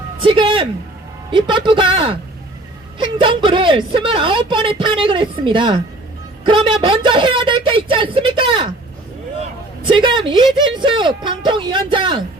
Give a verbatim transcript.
지금 입법부가 행정부를 스물아홉 번의 탄핵을 했습니다. 그러면 먼저 해야 될 게 있지 않습니까? 지금 이진숙 방통위원장